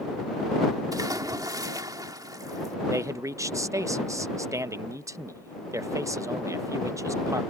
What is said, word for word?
They had reached stasis, standing knee to knee, their faces only a few inches apart.